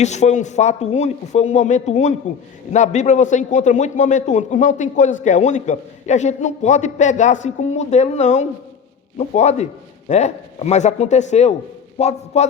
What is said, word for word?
Isso foi um fato único, foi um momento único. Na Bíblia você encontra muito momento único. Irmão, tem coisas que é única e a gente não pode pegar assim como modelo, não. Não pode, né? Mas aconteceu. Pode, pode